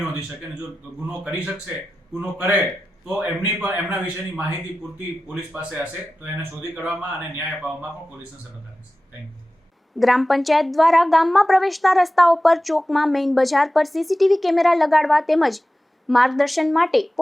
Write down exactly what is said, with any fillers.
નોંધી શકે અને જો ગુનો કરી શકશે, ગુનો કરે તો એમની પણ એમના વિશેની માહિતી પૂરતી પોલીસ પાસે હશે તો એને શોધી કાઢવામાં અને ન્યાય અપાવવામાં પણ પોલીસને સરળતા રહેશે. Thank you. ગ્રામ પંચાયત દ્વારા ગામમાં પ્રવેશતા રસ્તાઓ પર ચોકમાં મેઇન બજાર પર સીસીટીવી કેમેરા લગાડવા તેમજ માર્ગદર્શન માટે